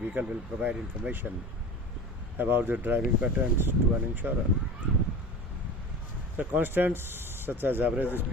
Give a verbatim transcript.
Vehicle will provide information about the driving patterns to an insurer. The constants such as average speed